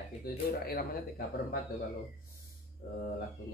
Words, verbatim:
Gitu itu iramanya tiga per empat tuh kalau uh, lagunya.